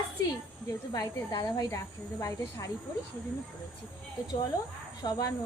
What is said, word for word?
আসছি, যেহেতু বাড়িতে দাদাভাই ডাকছে, বাড়িতে শাড়ি পরি সেই জন্য পরেছি। তো চলো সবার